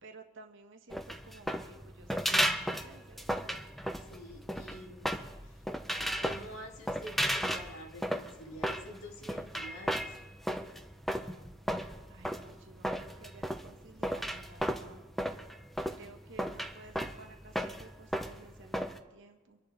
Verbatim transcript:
pero también me siento como orgullosa. Sí, y ¿cómo hace usted para reconciliarse en tus identidades? Ay, yo no creo que creo que puede ser para las circunstancias al mismo tiempo.